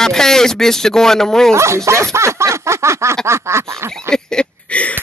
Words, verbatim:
my page, bitch, to go in them rooms, bitch. That's